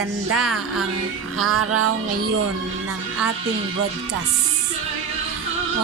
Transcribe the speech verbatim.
Ganda ang araw ngayon ng ating broadcast.